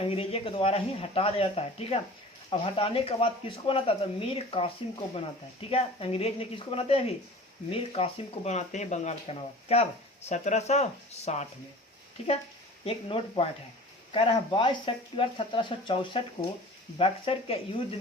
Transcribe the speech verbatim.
अंग्रेजी के द्वारा ही हटा दिया जाता है। ठीक है, अब हटाने के बाद किसको बनाता है तो मीर कासिम को बनाता है। ठीक है, अंग्रेज ने किसको बनाते हैं अभी मीर कासिम को बनाते हैं बंगाल का नवाब, कब सत्रह सौ साठ में। ठीक है, एक नोट पॉइंट है, कह रहा है बाईस अक्टूबर सत्रह सौ चौसठ को बक्सर के युद्ध